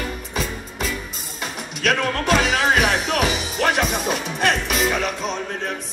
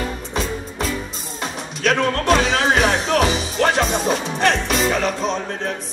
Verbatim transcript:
You know my body in real life, so watch out yourself. Hey, y'all call me them